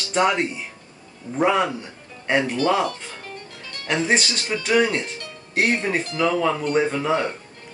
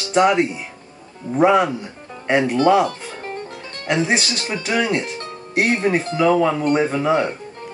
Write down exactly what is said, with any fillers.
study, run, and love. And this is for doing it, even if no one will ever know.